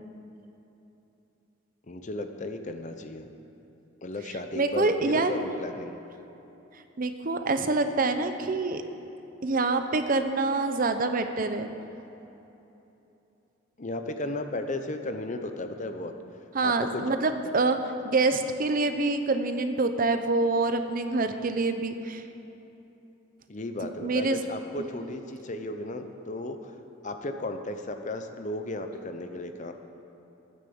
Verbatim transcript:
मुझे लगता है कि करना चाहिए। मतलब शादी मेरे के को बाद फिर यार फैमिली प्लानिंग। मेरे को ऐसा लगता है ना कि यहाँ पे करना ज्यादा बेटर है। यहाँ पे करना बेटर से कन्वीनियंट होता है, पता है बहुत। आपको हाँ कुछ मतलब गेस्ट के लिए भी कन्वीनियंट होता है वो, और अपने घर के लिए भी। यही तो बात है, पता है, मेरे अगर आपको छोटी चीज़ चाहिए होगी ना, तो आपके कॉन्टेक्ट, आपके पास लोग हैं यहाँ पे करने के लिए काम।